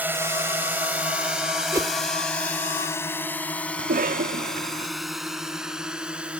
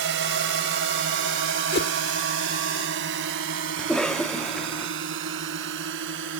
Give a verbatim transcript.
(no speech)